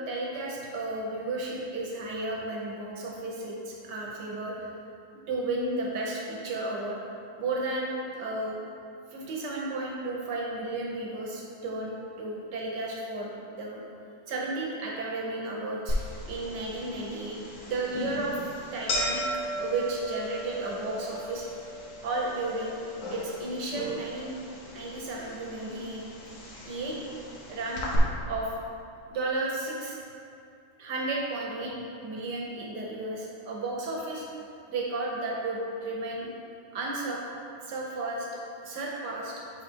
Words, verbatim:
Telecast uh, viewership is higher when box office hits are favored to win the Best Picture award. More than uh, fifty-seven point two five million viewers turned to telecast for the seventeenth Academy Awards in nineteen ninety-eight, the year of Titanic, which generated a box office all during its initial nineteen ninety-seven to ninety-eight run of six hundred point eight million in the U S, a box office record that would remain unsurpassed surpassed